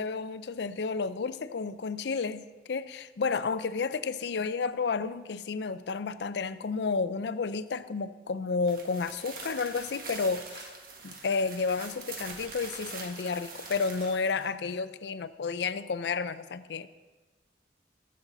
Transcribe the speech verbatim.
le veo mucho sentido lo dulce con, con chile. Que, bueno, aunque fíjate que sí, yo llegué a probar unos que sí me gustaron bastante. Eran como unas bolitas como, como con azúcar o algo así, pero eh, llevaban su picantito y sí se sentía rico. Pero no era aquello que no podía ni comerme. O sea que